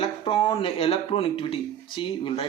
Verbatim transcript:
electron electronegativity. See, we'll write